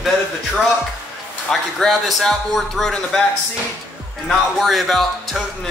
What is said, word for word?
bed of the truck. I could grab this outboard, throw it in the back seat, and not worry about toting